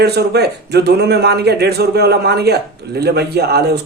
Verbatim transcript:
डेढ़ सौ रुपए, जो दोनों में मान गया, डेढ़ सौ रुपए वाला मान गया तो ले ले भैया, आले